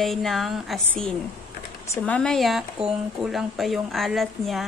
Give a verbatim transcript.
ng asin. So mamaya kung kulang pa yung alat niya,